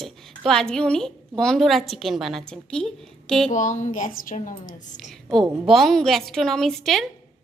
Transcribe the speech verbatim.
তো আজকে উনি গন্ধরাজ চিকেন বানাচ্ছেন। কি কে? বং গ্যাস্ট্রোনমিস্ট। ও, বং গ্যাস্ট্রোনমিস্টের